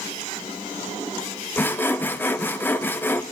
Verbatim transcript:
(no speech)